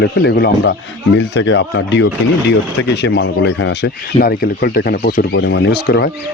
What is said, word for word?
খোল এগুলো আমরা মিল থেকে আপনার ডিও কিনি, ডিও থেকে সে মালগুলো এখানে আসে। নারিকেলের খোলটা এখানে প্রচুর পরিমাণে ইউজ করা হয়।